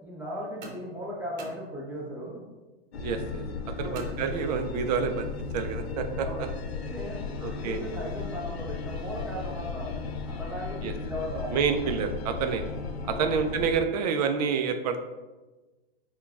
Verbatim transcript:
ఈ నాలుగిటికి మూల కారణమైన ప్రొడ్యూసరు. యెస్. యెస్. అతను బతకాలి, మనకి మిగతా వాళ్ళని బతికించాలి కదా! ఓకే. యెస్. మెయిన్ పిల్లర్ అతనే. అతనే ఉంటేనే గనుక ఇవన్నీ ఏర్పడతాయి.